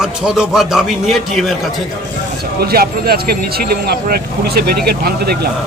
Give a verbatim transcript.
ছ দফা দাবি নিয়ে টিএমের কাছে যাবে। বলছি আপনাদের আজকে মিছিল এবং আপনারা পুলিশের ব্যারিকেড ভাঙতে দেখলাম,